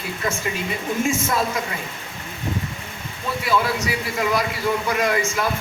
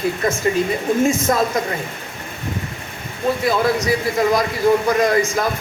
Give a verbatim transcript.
की कस्टडी में उन्नीस साल तक रहे। बोलते औरंगजेब ने तलवार की जोर पर इस्लाम